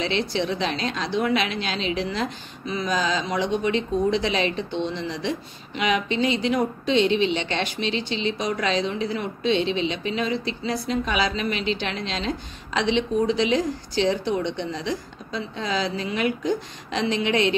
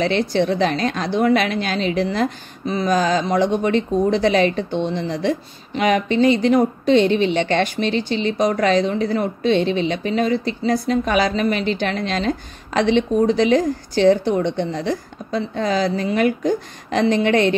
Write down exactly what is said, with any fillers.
വളരെ ചെറുതാണ്. അതുകൊണ്ടാണ് ഞാൻ ഇടുന്ന മുളക് പൊടി കൂടുതലായിട്ട് തോന്നുന്നത്. പിന്നെ ഇതിന് ഒട്ടും എരിവില്ല, കാശ്മീരി ചില്ലി പൗഡർ ആയതുകൊണ്ട് ഇതിന് ഒട്ടും എരിവില്ല. പിന്നെ ഒരു തിക്നെസ്സിനും കളറിനും വേണ്ടിയിട്ടാണ് ഞാൻ അതിൽ കൂടുതൽ ചേർത്ത് കൊടുക്കുന്നത്. അപ്പം നിങ്ങൾക്ക് നിങ്ങളുടെ എരിവ്